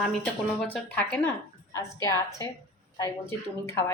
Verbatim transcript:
আমি তো কোনো বছর থাকে না, আজকে আছে, তাই বলছি তুমি খাওয়া।